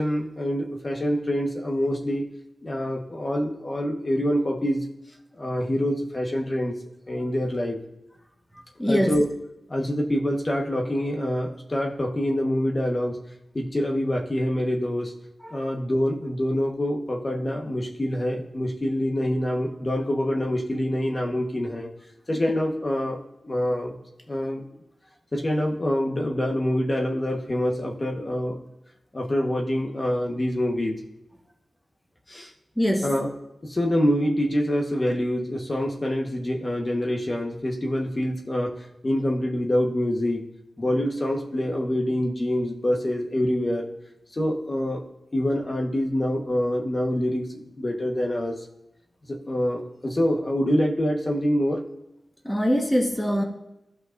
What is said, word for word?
and fashion trends are mostly uh, all all everyone copies uh, heroes fashion trends in their life. Also, Yes. also the people start talking, uh, start talking in the movie dialogues. Picture अभी बाकी है मेरे दोस्त. uh, दो, दोनों को पकड़ना मुश्किल है, मुश्किल ही नहीं नाम डॉन को पकड़ना मुश्किल ही नहीं नामुमकिन है. Such kind of uh, uh, uh, such kind of uh, d- d- movie dialogues are famous after uh, after watching uh, these movies. Yes. Uh, so the movie teaches us values, uh, songs connects ge- uh, generations, festival feels uh, incomplete without music. Bollywood songs play a wedding, gyms, buses, everywhere. So uh, even aunties now uh, now lyrics better than us. So, uh, so uh, would you like to add something more? Uh, yes, yes. Uh,